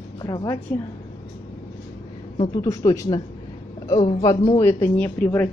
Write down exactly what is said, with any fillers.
кровати. Но тут уж точно в одно это не превратится.